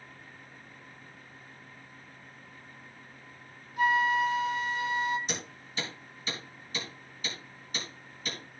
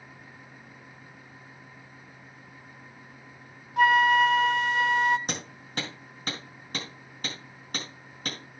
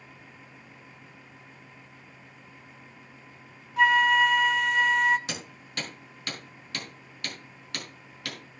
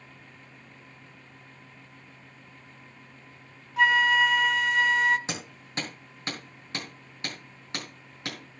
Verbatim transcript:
(no speech)